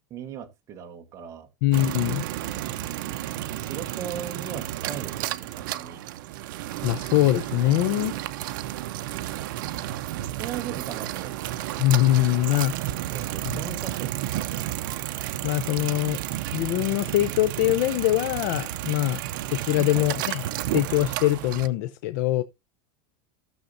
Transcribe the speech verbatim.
身にはつくだろうから、うん、仕事には近いですね。まあそうですね。それはちょっと楽しそうです。うん、まあ、まあその自分の成長っていう面では、まあどちらでも成長してると思うんですけど、